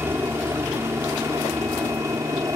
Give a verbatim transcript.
(no speech)